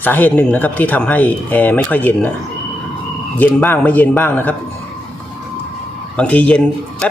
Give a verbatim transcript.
สาเหตุหนึ่งนะครับที่ทำให้แอร์ไม่ค่อยเย็นนะเย็นบ้างไม่เย็นบ้างนะครับบางทีเย็นแป๊บ